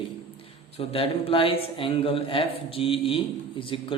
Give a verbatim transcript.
So that implies angle F G E is equal